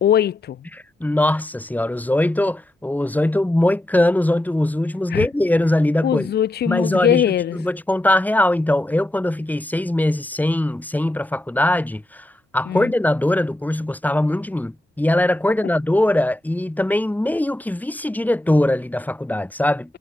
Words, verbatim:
Oito. Nossa senhora, os oito, os oito moicanos, os, oito, os últimos guerreiros ali da Os coisa. Mas últimos olha, deixa eu te, eu guerreiros. vou te contar a real. Então, eu quando eu fiquei seis meses sem, sem ir para a faculdade, a Hum. coordenadora do curso gostava muito de mim. E ela era coordenadora e também meio que vice-diretora ali da faculdade, sabe?